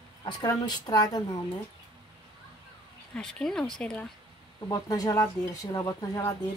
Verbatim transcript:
Acho que ela não estraga não, né? Acho que não, sei lá. Eu boto na geladeira, chega lá, eu boto na geladeira.